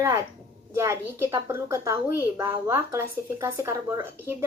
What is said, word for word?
Jadi kita perlu ketahui bahwa klasifikasi karbohidrat